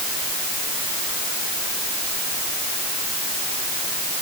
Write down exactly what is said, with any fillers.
(no speech)